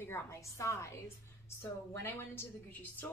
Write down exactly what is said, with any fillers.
figure out my size. So when I went into the Gucci store,